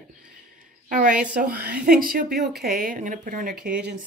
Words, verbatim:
All right, so I think she'll be okay. I'm going to put her in her cage and